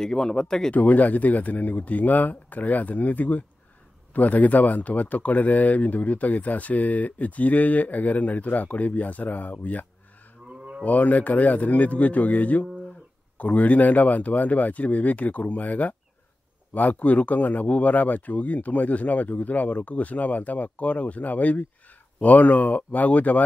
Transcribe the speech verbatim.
Ikibono batagi tugunja kitegatene ni gutinga karaya tene tigwe twatagita abantu batokorere bintu biri tagitase ekireye agere nari turakore biashara buya one karaya tene tigwe chogeju korweri naenda abantu bande bakiri bebekire korumaega bakwiruka ngana bubara bachogi ntuma ito sina bachogi turabaroka gusina abantu abakora gusina abayibi ono bagoja